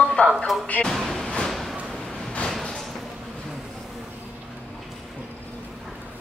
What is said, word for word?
方防通知。